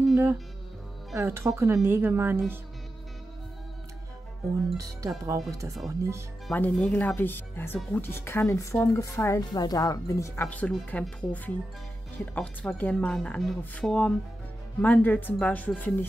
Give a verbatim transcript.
äh, trockene Nägel meine ich. Und da brauche ich das auch nicht. Meine Nägel habe ich ja, so gut ich kann in Form gefeilt, weil da bin ich absolut kein Profi. Ich hätte auch zwar gern mal eine andere Form. Mandel zum Beispiel finde ich